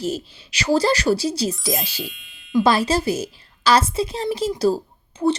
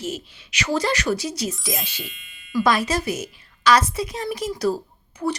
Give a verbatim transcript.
গিয়ে সোজাসুজি জিততে আসি। বাই দ্য ওয়ে, আজ থেকে আমি কিন্তু পুজো